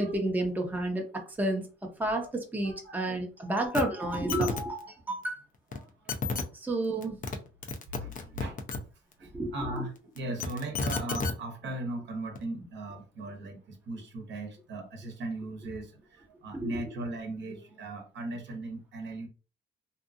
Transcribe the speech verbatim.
helping them to handle accents, a fast speech, and background noise. So, Uh, yeah, so like uh, after you know converting uh, your like speech to text, the assistant uses uh, natural language uh, understanding analysis